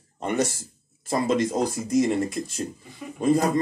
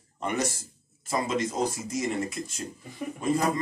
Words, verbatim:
unless somebody's O C D in in the kitchen. When you have